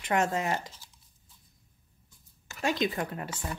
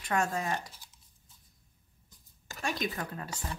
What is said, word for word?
try that. Thank you, Coconut Essentials.